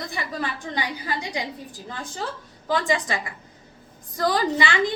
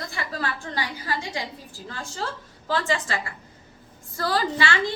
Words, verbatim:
থাকবে মাত্র nine hundred fifty, নয়শো পঞ্চাশ টাকা। সো নানি